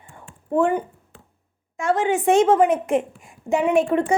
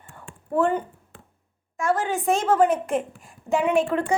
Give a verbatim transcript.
உன் தவறு செய்பவனுக்கு தண்டனை கொடுக்க